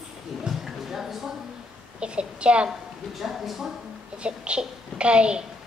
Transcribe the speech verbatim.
It's a jam. It's a K.